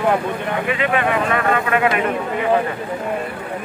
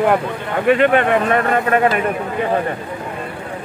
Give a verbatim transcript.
आगे से बैठा अपना अपना अपना का नहीं